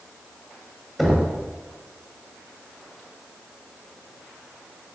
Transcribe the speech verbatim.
(no speech)